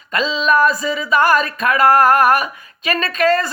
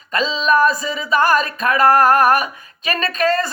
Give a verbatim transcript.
ਕੱਲਾ ਸਿਰਦਾਰ ਖੜਾ ਚਿੰਨ ਕੇ